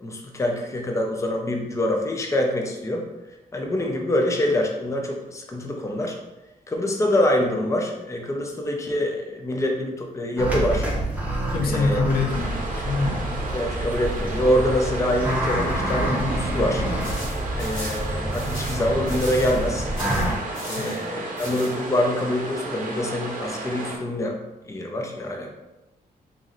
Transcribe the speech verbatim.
musluk kerkük'e kadar uzanan bir coğrafyayı işgal etmek istiyor. Yani bunun gibi böyle şeyler. Bunlar çok sıkıntılı konular. Kıbrıs'ta da aynı durum var. Kıbrıs'ta da iki milletli bir yapı var. Kimse kabul etmiyor. Evet, kabul etmiyor. Orada mesela İngiltere'nin iki tane üssü var. Hatta hiçbir zaman o günlere gelmez. Ama bu varlığı kabul etmiyorsun da burada senin askeri üstünde yeri var. Yani